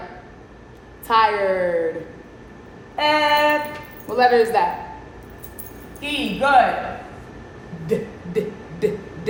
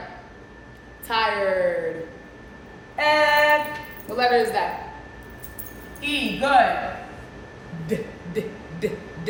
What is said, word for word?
Tired. And what letter is that? E. Good. D, d, d, d.